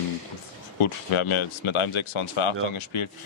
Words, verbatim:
Gut, wir haben ja jetzt mit einem Sechser und zwei Achtern ja. gespielt.